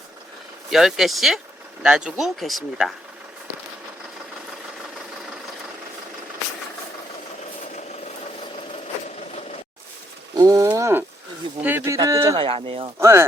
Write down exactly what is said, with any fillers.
열 개씩 놔주고 계십니다. 음, 테이블을 닦잖아요, 안 해요. 네.